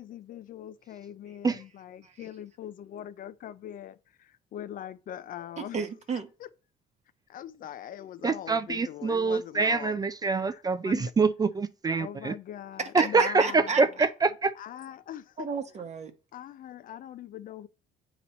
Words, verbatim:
crazy visuals came in, like healing pools of water gonna come in with like the um I'm sorry, it was a It's whole gonna be visual. It smooth wasn't long. sailing, Michelle. It's gonna be smooth Oh my sailing. God. No. I Oh, that's right. I heard I don't even know